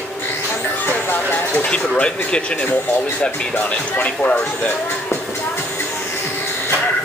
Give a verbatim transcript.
I'm not sure about that. We'll keep it right in the kitchen and we'll always have meat on it twenty-four hours a day.